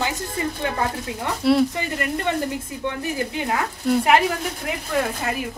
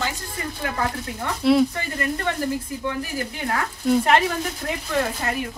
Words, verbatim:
மைசூர் சில்க்ல பாத்துருப்பீங்க. சோ இது ரெண்டு வந்து மிக்ஸ். இப்போ வந்து இது எப்படின்னா saree வந்து crepe saree இருக்கும்.